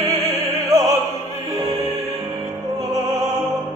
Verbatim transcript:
(no speech)